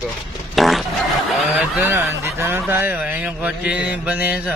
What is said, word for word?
Ah, uh, ito na, dito na tayo. Ayan yung kotse ni Vanessa.